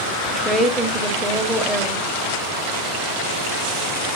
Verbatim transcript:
straight into the vulval area.